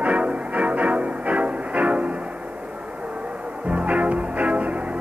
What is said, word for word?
(no speech)